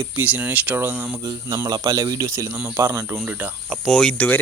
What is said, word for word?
പീസിനാണ് ഇഷ്ടമുള്ളത് നമുക്ക് നമ്മളെ പല വീഡിയോസിൽ നമ്മൾ പറഞ്ഞിട്ടുണ്ട് കേട്ടോ. അപ്പോൾ ഇതുവരെ